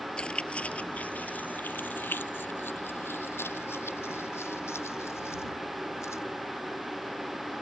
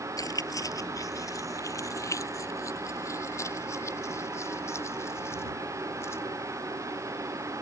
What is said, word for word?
(no speech)